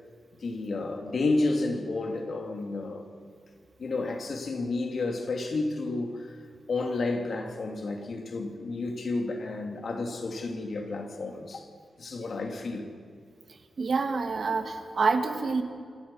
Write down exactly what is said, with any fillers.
the uh, dangers involved on uh, you know accessing media, especially through online platforms like youtube youtube and other social media platforms. This is what I feel. Yeah, uh, I too feel